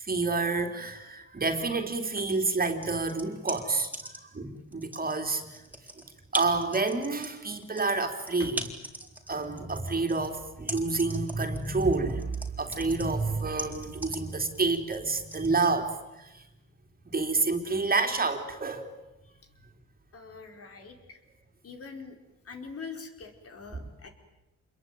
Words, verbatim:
Fear definitely feels like the root cause because uh, when people are afraid, um, afraid of losing control, afraid of um, losing the status, the love, they simply lash out. Uh, right. Even animals get uh,